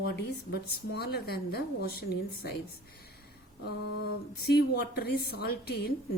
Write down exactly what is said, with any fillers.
bodies but smaller than the ocean in size. Uh, sea water is salty in